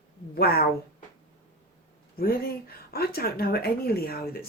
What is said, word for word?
Wow. Really? I don't know any Leo that's